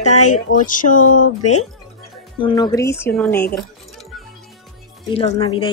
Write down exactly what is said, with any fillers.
Hay ocho B, uno gris y uno negro. Y los navideños.